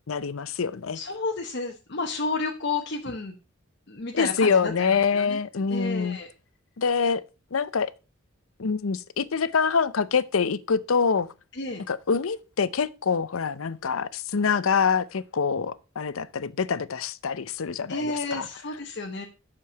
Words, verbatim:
なりますよね。そうですね。ま、小旅行気分みたいな感じにですよなってますよね。ね。うえん。え。で、なんか、うん、いちじかんはんかけて行くと、ええ。なんか海って結構ほら、なんか砂が結構あれだったり、ベタベタしたりするじゃないですええ、か。そうですよね。